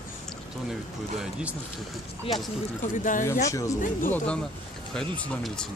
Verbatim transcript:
Хто не відповідає дійсності, тут Як не відповідає? Ну, я вам ще раз говорю, була дана, хай йдуть сюди міліцію.